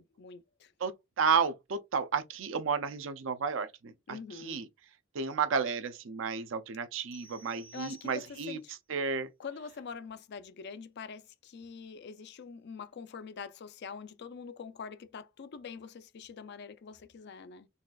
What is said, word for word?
Muito. Total, total. Aqui eu moro na região de Nova York, né. Uhum. Aqui tem uma galera, assim, mais alternativa, mais Eu acho hi que mais você sente hipster. quando você mora numa cidade grande, parece que existe um uma conformidade social onde todo mundo concorda que tá tudo bem você se vestir da maneira que você quiser, né.